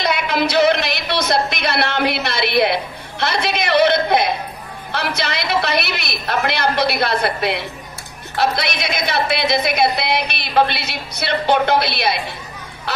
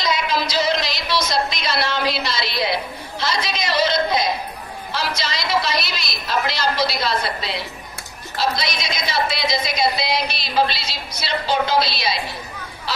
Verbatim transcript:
कमजोर नहीं, तू शक्ति का नाम ही नारी है। हर जगह औरत है, हम चाहें तो कहीं भी अपने आप को दिखा सकते हैं। अब कई जगह जाते हैं, जैसे कहते हैं कि बबली जी सिर्फ वोटों के लिए आए,